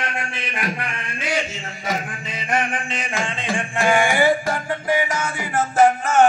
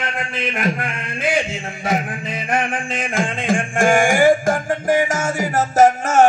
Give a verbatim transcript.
நன்னே நன்னே தினம் தன்னே நன்னே நானே நன்னே தன்னே நாதி நம் தன்னா